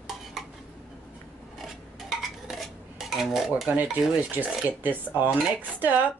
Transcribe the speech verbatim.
And what we're going to do is just get this all mixed up.